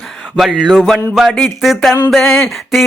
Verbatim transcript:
வள்ளுவன் வடித்து தந்த